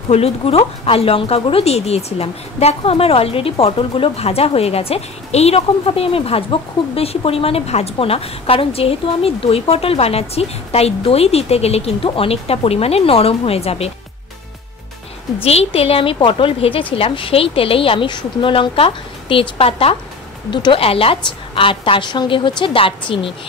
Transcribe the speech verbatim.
হলুদ গুঁড়ো আর লঙ্কা গুঁড়ো দিয়ে দিয়েছিলাম। দেখো আমার অলরেডি পটলগুলো ভাজা হয়ে গেছে। এই রকমভাবে আমি ভাজবো, খুব বেশি পরিমাণে ভাজবো না, কারণ যেহেতু আমি দই পটল বানাচ্ছি তাই দই দিতে গেলে কিন্তু অনেকটা পরিমাণে নরম হয়ে যাবে। যেই তেলে আমি পটল ভেজেছিলাম সেই তেলেই আমি শুকনো লঙ্কা, তেজপাতা, দুটো এলাচ আর তার সঙ্গে হচ্ছে দারচিনি